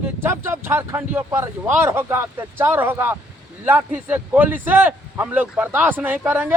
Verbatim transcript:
कि जब जब झारखंडियों पर वार होगा, अत्याचार होगा, लाठी से, गोली से हम लोग बर्दाश्त नहीं करेंगे।